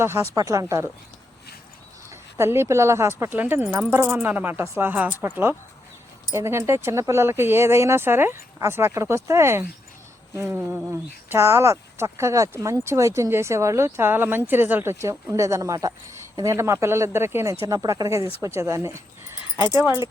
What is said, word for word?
Hospital అంటారు. తల్లి పిల్లల హాస్పిటల్ అంటే నంబర్ వన్ అనమాట అసలు ఆ హాస్పిటల్. ఎందుకంటే చిన్నపిల్లలకి ఏదైనా సరే అసలు అక్కడికి వస్తే చాలా చక్కగా మంచి వైద్యం చేసేవాళ్ళు, చాలా మంచి రిజల్ట్ వచ్చే ఉండేదన్నమాట. ఎందుకంటే మా పిల్లలిద్దరికీ నేను చిన్నప్పుడు అక్కడికే తీసుకొచ్చేదాన్ని. అయితే వాళ్ళు